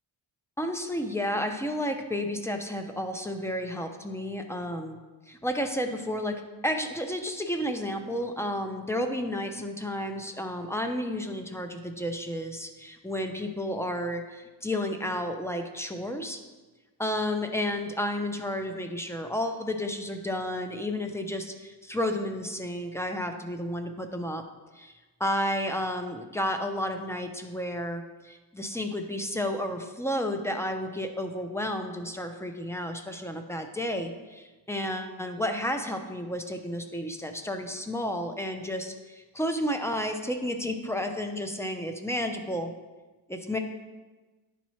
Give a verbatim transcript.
Honestly, yeah, I feel like baby steps have also very helped me, um, like I said before, like, actually, t t just to give an example, um, there will be nights sometimes, um, I'm usually in charge of the dishes when people are dealing out, like, chores, um, and I'm in charge of making sure all the dishes are done, even if they just throw them in the sink, I have to be the one to put them up. I, um, got a lot of nights where the sink would be so overflowed that I would get overwhelmed and start freaking out, especially on a bad day, and what has helped me was taking those baby steps, starting small and just closing my eyes, taking a deep breath, and just saying, "It's manageable. It's ma"